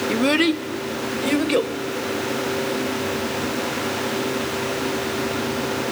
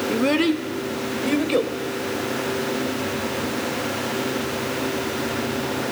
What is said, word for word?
You ready? Here we go.